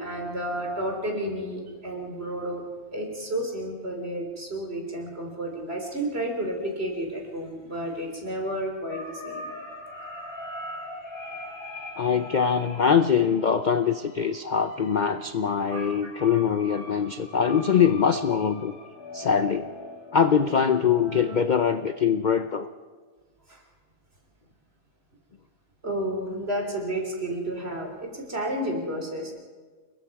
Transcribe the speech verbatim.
and the tortellini and brodo. It's so simple yet so rich and comforting. I still try to replicate it at home, but it's never quite the same. I can imagine the authenticity is hard to match my culinary adventures. I'm usually much more open, sadly. I've been trying to get better at baking bread though. Oh, that's a great skill to have. It's a challenging process.